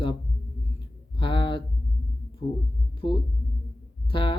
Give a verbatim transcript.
สัพพะพุพุทธ